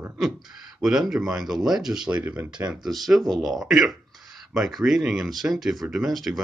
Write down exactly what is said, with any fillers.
would undermine the legislative intent, the civil law, by creating an incentive for domestic violence